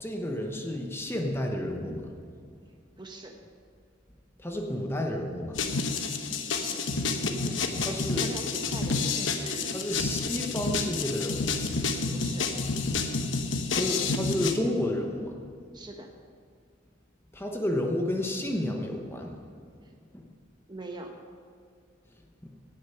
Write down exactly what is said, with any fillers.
这个人是现代的人物吗？不是。他是古代的人物吗？他是他是西方世界的人物。不是。他是中国的人物吗？是的。他这个人物跟信仰有关吗？没有。